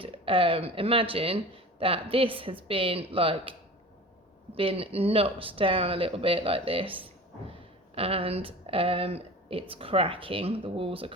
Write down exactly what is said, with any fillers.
um, imagine that this has been like been knocked down a little bit like this, and um, it's cracking, the walls are